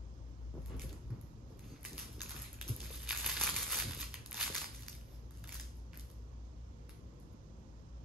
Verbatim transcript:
(no speech)